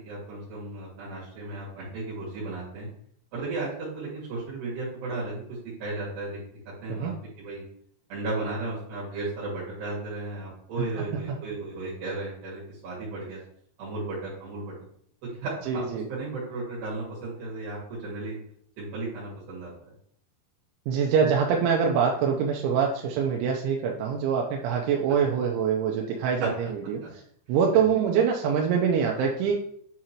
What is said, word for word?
कि आप कम से कम अपना नाश्ते में आप अंडे की भुर्जी बनाते हैं। और देखिए आजकल तो लेकिन सोशल मीडिया पे बड़ा अलग ही कुछ दिखाया जाता है, दिख दिखाते हैं हुँ, वहाँ हुँ। पे कि भाई अंडा बना रहे हैं, उसमें आप ढेर सारा बटर डाल दे रहे हैं, आप ओए होए होए, ओए होए होए कह रहे हैं, कह रहे हैं कि स्वाद ही बढ़ गया, अमूल बटर, अमूल बटर। तो क्या जी, आप जी। उसमें नहीं बटर-वटर डालना पसंद करते या आपको जनरली सिंपल ही खाना पसंद आता है? जी, ज जहाँ तक मैं अगर बात करूँ कि मैं शुरुआत सोशल मीडिया से ही करता हूँ, जो आपने कहा कि ओए होए होए! वो जो दिखाए जाते हैं वीडियो, वो तो वो जी। मुझे ना समझ में भी नहीं आता है कि